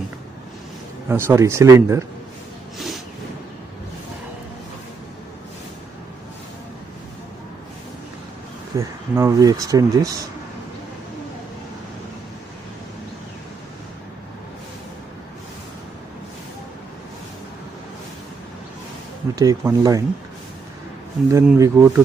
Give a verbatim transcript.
uh, sorry cylinder. Okay, now we extend this. We take one line and then we go to